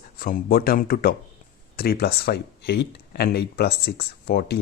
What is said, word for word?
from bottom to top. three plus five, eight, and eight plus six, fourteen.